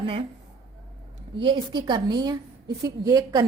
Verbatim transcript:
है ये इसकी करनी है, इसी ये करनी